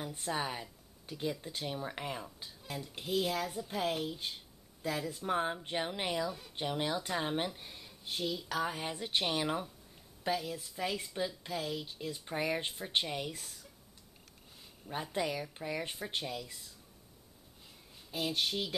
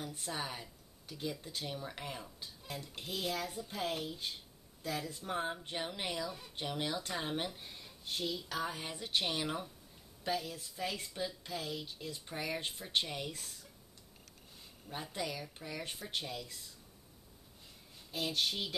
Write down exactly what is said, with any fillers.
inside to get the tumor out. And he has a page. That is Mom, Jonelle, Jonelle Timon. She uh, has a channel, but his Facebook page is Prayers for Chase. Right there, Prayers for Chase. And she